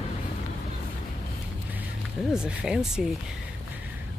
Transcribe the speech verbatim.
This is a fancy